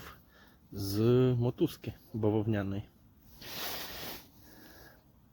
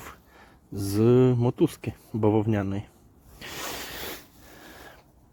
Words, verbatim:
з мотузки бавовняної.